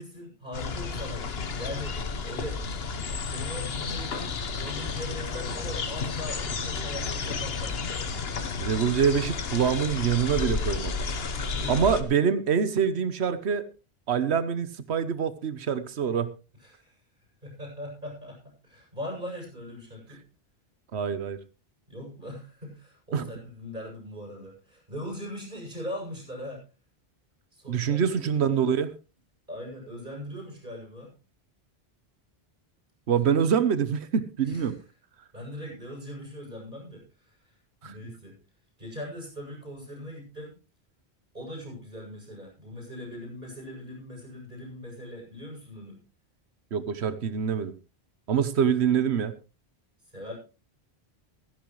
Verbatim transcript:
Kesin harika bir sanat. Yani öyle Rebel C beş'i kulağımın yanına bile koymam. Ama benim en sevdiğim şarkı Allame'nin Spidey Wolf diye bir şarkısı var o. Var mı lan işte öyle bir şarkı? Hayır hayır. Yok mu? O sen dinlerdin bu arada. Rebel C beş'i de içeri almışlar ha. Son Düşünce suçundan dolayı. Aynen özendiriyormuş galiba. Ben özenmedim. Bilmiyorum. Ben direkt Rebel C beş'i özenmem de. Neyse. Geçen de Stabil konserine gittim. O da çok güzel mesela. Bu mesele benim mesele bilim mesele derin mesele. Biliyor musun onu? Yok o şarkıyı dinlemedim. Ama Stabil dinledim ya. Sever.